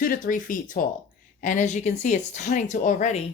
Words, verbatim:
two to three feet tall. And as you can see, it's starting to already